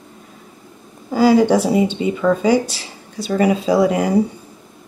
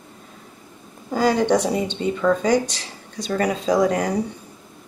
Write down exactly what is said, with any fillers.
And it doesn't need to be perfect because we're going to fill it in